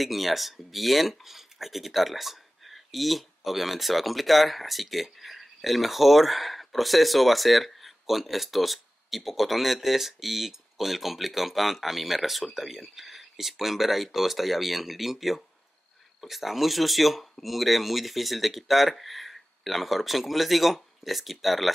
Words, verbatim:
insignias bien, hay que quitarlas. Y obviamente se va a complicar, así que el mejor proceso va a ser con estos tipo cotonetes y con el Complete Compound a mí me resulta bien. Y si pueden ver ahí todo está ya bien limpio, porque estaba muy sucio, mugre, muy difícil de quitar. La mejor opción, como les digo, es quitar las